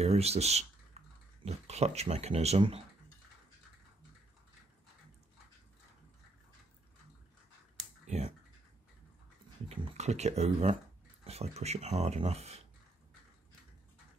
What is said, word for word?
Here is this, the clutch mechanism. Yeah, you can click it over if I push it hard enough.